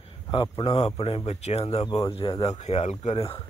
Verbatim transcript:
अपना अपने बच्चों का बहुत ज़्यादा ख्याल करें।